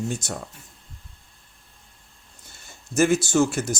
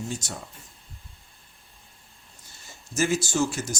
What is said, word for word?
Mitzvah. David saw que the